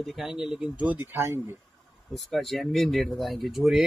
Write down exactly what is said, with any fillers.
दिखाएंगे, लेकिन जो दिखाएंगे उसका जेन्युइन रेट बताएंगे। जो रेट